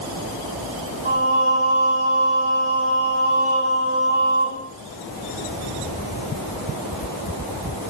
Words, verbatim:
(no speech)